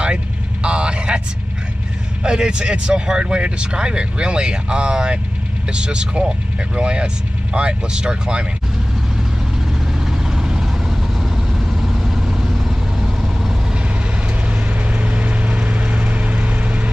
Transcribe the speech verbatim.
I, uh, that's, it's, it's a hard way to describe it, really. Uh, it's just cool. It really is. All right, let's start climbing.